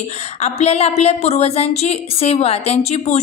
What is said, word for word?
आपल्याला आपल्या पूर्वजांची सेवा, त्यांची पूजा